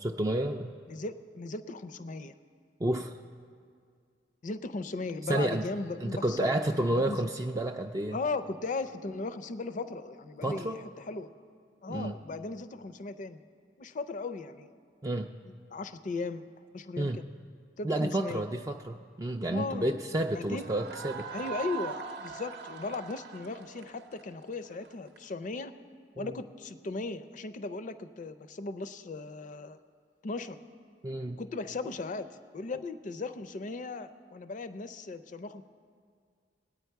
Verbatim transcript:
ستمية. نزلت نزلت ال خمسمية. اوف نزلت ال خمسمية بقى ثانية. ايام انت انت كنت قاعد في ثمانمية وخمسين بقالك قد ايه؟ اه كنت قاعد في ثمانمية وخمسين بقالي فتره، يعني بقالي فترة؟ حته حلوه. اه امم وبعدين نزلت ال خمسمية تاني، مش فتره قوي يعني، امم عشرة ايام اتناشر يوم كده امم نزلت لا ال دي فترة خمسمية. دي فترة امم يعني انت بقيت اه ثابت بعدين ومستواك ثابت. ايوه ايوه بالظبط، وبلعب نفس ثمانمية وخمسين، حتى كان اخويا ساعتها تسعمية وانا كنت ستمية، عشان كده بقول لك كنت بكسبه بلس آه، اتناشر، امم وكنت بكسبه ساعات. يقول لي يا ابني انت ازاي خمسمية وانا بلاعب ناس تسعمية وخمسين؟